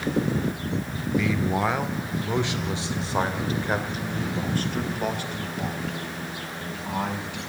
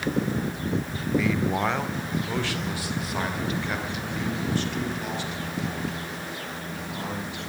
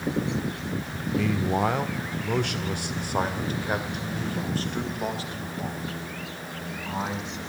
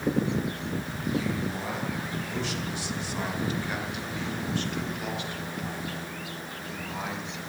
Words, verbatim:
Meanwhile, motionless inside the cavity, stood lost in thought, behind